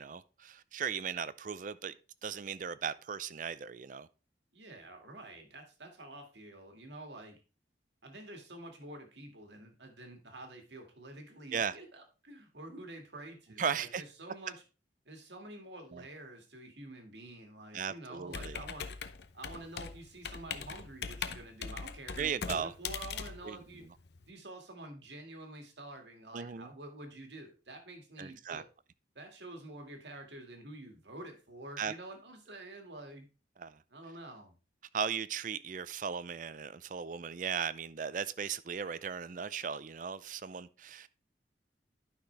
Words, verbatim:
You know, sure, you may not approve of it, but it doesn't mean they're a bad person either, you know? Yeah, right. That's that's how I feel. You know, like I think there's so much more to people than uh, than how they feel politically, Yeah. you know, or who they pray to. Like Right. there's so much there's so many more Yeah. layers to a human being. Like, you know, like Absolutely. I want I want to know if you see somebody hungry, what you're gonna do. I don't care who There you you voted go. for. I want to know There if you you go. if you saw someone genuinely starving, like how, Mhm. what would you do? That makes me feel Exactly. that shows more of your character than who you voted for. You Ab know what I'm saying? Like, uh, I don't know. how you treat your fellow man and fellow woman. Yeah, I mean, that that's basically it right there in a nutshell, you know? If someone